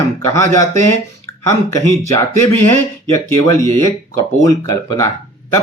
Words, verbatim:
हम कहाँ जाते हैं, हम कहीं जाते भी हैं या केवल ये एक कपोल कल्पना है।